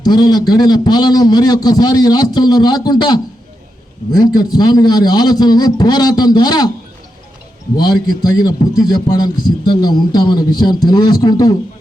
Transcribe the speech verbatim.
తరల గడిల పాలన మరి ఒక్కసారి ఈ రాష్ట్రంలో రాకుండా వెంకట స్వామి గారి ఆలోచనలు పోరాటం ద్వారా వారికి తగిన బుద్ధి చెప్పడానికి సిద్ధంగా ఉంటామన్న విషయాన్ని తెలియజేసుకుంటూ